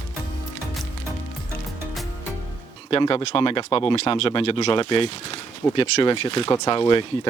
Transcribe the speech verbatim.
Pianka wyszła mega słabo, myślałem, że będzie dużo lepiej. Upieprzyłem się tylko cały i